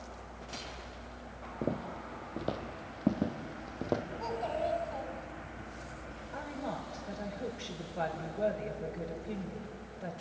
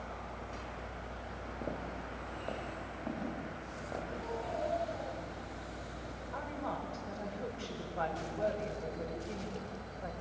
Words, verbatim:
I remarked that I hoped she would find me worthy of her good opinion, but